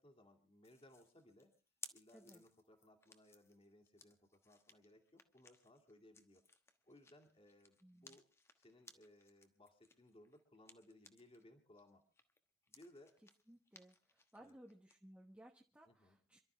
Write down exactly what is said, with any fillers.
attığın zaman menüden olsa bile illa evet. ürünün fotoğrafını atmana ya da bir meyvenin sebzenin fotoğrafını atmana gerek yok. Bunları sana söyleyebiliyor. O yüzden e, bu senin e, bahsettiğin durumda kullanılabilir gibi geliyor benim kulağıma. Bir de Kesinlikle. Ben de evet. öyle düşünüyorum. Gerçekten Hı hı. çünkü